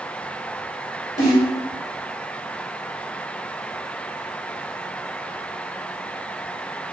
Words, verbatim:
(no speech)